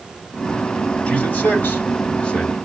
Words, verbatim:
She's at six, he said.